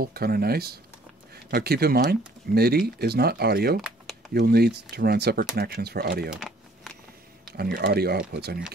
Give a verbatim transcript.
Kind of nice. Now keep in mind, MIDI is not audio. You'll need to run separate connections for audio on your audio outputs on your